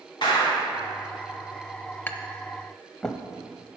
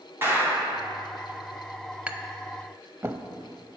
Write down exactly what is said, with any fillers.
(no speech)